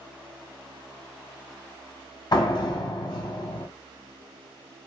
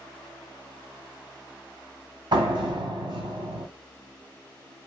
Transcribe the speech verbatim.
(no speech)